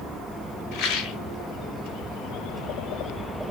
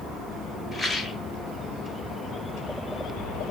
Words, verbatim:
(no speech)